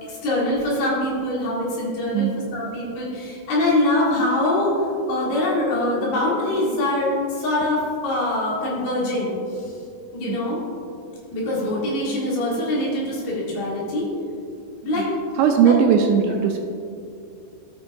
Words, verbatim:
external for some people, how it's internal for some people. And I love how uh, there are uh, the boundaries are sort of uh, converging, you know, because motivation is also related to spirituality. Like, How is like motivation related to